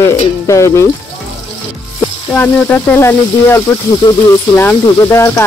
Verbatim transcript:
দেয়নি। তো আমি ওটা তেলানি দিয়ে অল্প ঢেকে দিয়েছিলাম। ঢেকে দেওয়ার